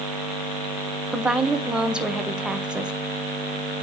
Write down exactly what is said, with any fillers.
Combined with loans or heavy taxes.